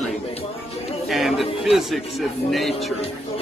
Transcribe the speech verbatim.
and the physics of nature.